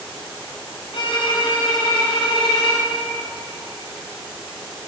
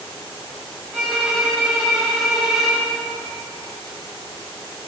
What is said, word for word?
(no speech)